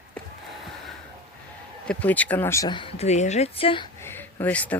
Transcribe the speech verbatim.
Тепличка наша движеться. Вистав...